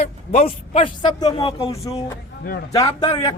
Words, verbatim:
બહુ સ્પષ્ટ શબ્દોમાં કહું છું, જવાબદાર વ્યક્તિ